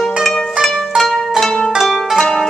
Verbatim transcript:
(no speech)